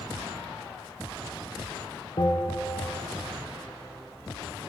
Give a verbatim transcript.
(no speech)